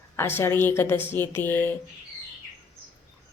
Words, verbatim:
आषाढी एकादशी येते.